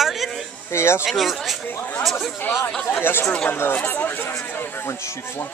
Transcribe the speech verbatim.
Hey, ask her, ask her when the when she flung.